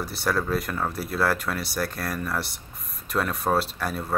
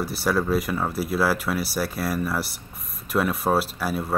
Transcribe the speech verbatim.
the celebration of the July twenty-second as twenty-first anniversary